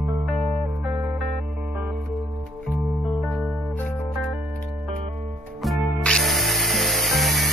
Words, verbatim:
(no speech)